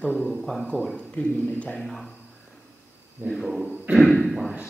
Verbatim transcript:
ตู้ความโกรธที่มีในใจเราในตู้